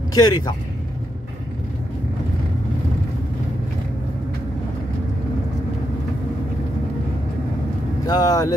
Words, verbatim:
كارثة. آه